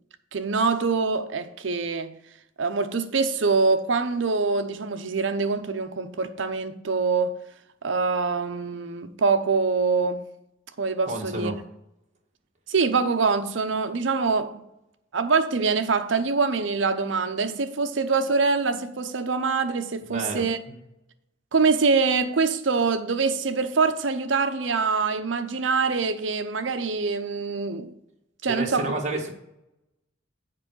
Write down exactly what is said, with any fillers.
Che noto è che, uhm, molto spesso quando, diciamo, ci si rende conto di un comportamento, uhm, poco come ti posso Consono. dire? Sì, poco consono, diciamo, a volte viene fatta agli uomini la domanda: "E se fosse tua sorella, se fosse tua madre, se Eh, fosse" come se questo dovesse per forza aiutarli a immaginare che magari, mhmm, cioè deve non so essere una come cosa che... s-